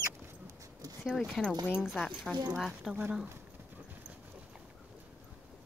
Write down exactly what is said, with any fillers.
See how he kind of wings that front yeah. left a little?